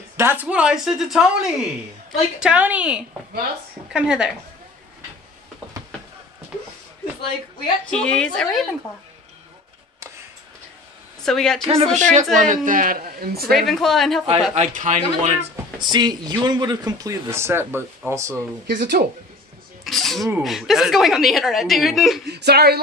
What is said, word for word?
That's what I said to Tony! Like, Tony! What? Come hither. It's like, we got two He's a Ravenclaw. So we got two kind Slytherins and that. Ravenclaw and Hufflepuff. I, I kind of wanted... To, see, Ewan would have completed the set, but also... He's a tool. Ooh. This is going on the internet, dude. Sorry.